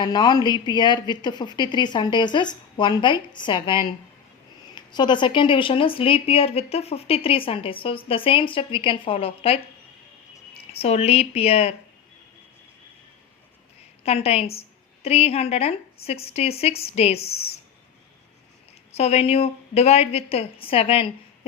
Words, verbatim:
non-leap year with fifty-three Sundays is one by seven. So the second division is leap year with fifty-three Sundays. So the same step we can follow, right? So leap year contains three hundred sixty-six days. So when you divide with seven,